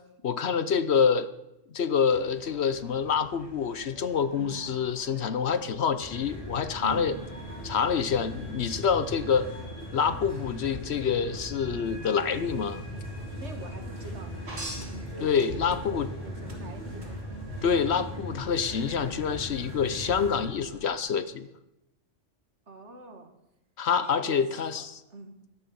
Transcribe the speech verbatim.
我看了这个这个这个什么拉布布是中国公司生产的，我还挺好奇，我还查了查了一下，你知道这个拉布布这这个是的来历吗？哎，我还不知道。对，拉布布，对拉布布，他的形象居然是一个香港艺术家设计的。哦。他而且他是。